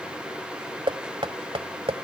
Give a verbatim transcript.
(no speech)